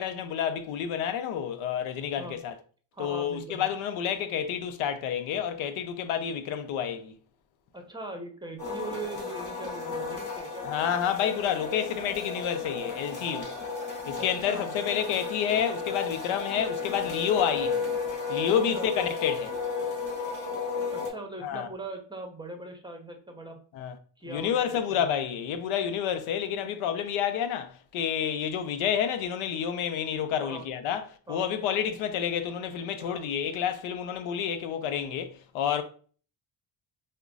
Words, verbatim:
राज ने बोला अभी कूली बना रहे हैं ना वो रजनीकांत के साथ, तो उसके बाद उन्होंने बोला कि कैथी टू स्टार्ट करेंगे और कैथी टू के बाद ये विक्रम टू आएगी। अच्छा ये कैथी, हाँ हाँ भाई पूरा लोकेश सिनेमैटिक यूनिवर्स है ये एलसीयू। इसके अंदर सबसे पहले कैथी है, उसके बाद विक्रम है, उसके बाद लियो आई है, लियो भी इससे कनेक्टेड है। अच्छा मतलब इतना पूरा इतना बड़े बड़े स्टार के साथ इतना बड़ा यूनिवर्स है पूरा भाई, ये पूरा यूनिवर्स है। लेकिन अभी प्रॉब्लम ये आ गया ना कि ये जो विजय है ना जिन्होंने लियो में मेन हीरो का रोल किया था, वो अभी पॉलिटिक्स में चले गए, तो उन्होंने फिल्में छोड़ दी है। एक लास्ट फिल्म उन्होंने बोली है कि वो करेंगे और